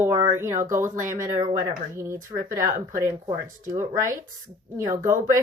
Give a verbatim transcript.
or, you know, go with laminate or whatever. You need to rip it out and put in cords. Do it right. You know, go